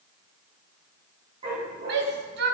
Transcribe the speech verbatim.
mister